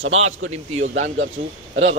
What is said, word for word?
समाजको निम्ति योगदान गर्छु र